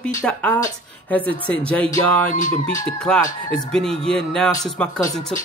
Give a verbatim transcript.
beat the odds. Hesitant J R and even beat the clock. It's been a year now since my cousin took